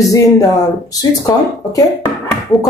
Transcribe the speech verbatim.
using the sweet corn. Okay, we'll